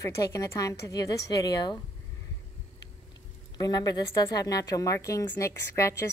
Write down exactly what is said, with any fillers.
for taking the time to view this video. Remember, this does have natural markings, nicks, scratches,